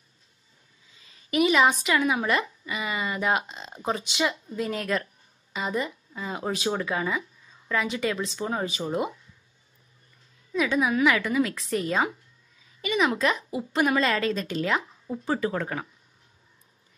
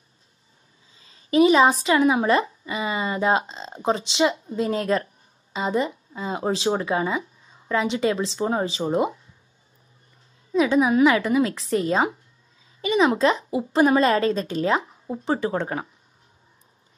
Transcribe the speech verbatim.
ഇനി ലാസ്റ്റാണ് നമ്മൾ ഇതാ കുറച്ച് വിനേഗർ അത് ഒഴിച്ചു കൊടുക്കുകയാണ്. ഒരു അഞ്ച് ടേബിൾ സ്പൂൺ ഒഴിച്ചോളൂ. എന്നിട്ട് നന്നായിട്ടൊന്ന് മിക്സ് ചെയ്യാം. ഇനി നമുക്ക് ഉപ്പ് നമ്മൾ ആഡ് ചെയ്തിട്ടില്ല, ഉപ്പിട്ട് കൊടുക്കണം.